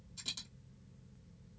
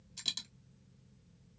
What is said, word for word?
(no speech)